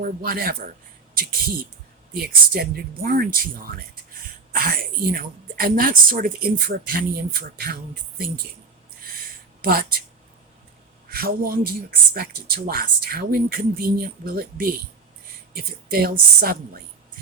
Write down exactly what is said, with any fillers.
or whatever to keep the extended warranty on it. Uh, you know, and that's sort of in for a penny, in for a pound thinking. But how long do you expect it to last? How inconvenient will it be if it fails suddenly?